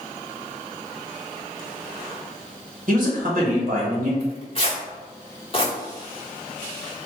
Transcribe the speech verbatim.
He was accompanied by Minion